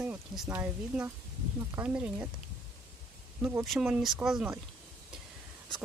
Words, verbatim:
Вот не знаю, видно на камере, нет. Ну, в общем, он не сквозной.